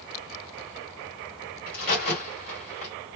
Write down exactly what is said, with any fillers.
(no speech)